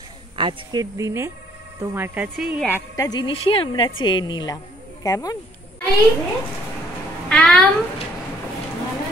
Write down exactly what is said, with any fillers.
আজকের দিনে তোমার কাছে এই একটা জিনিসই আমরা চেয়ে নিলাম, কেমন?